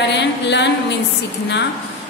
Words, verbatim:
learn means सीखना,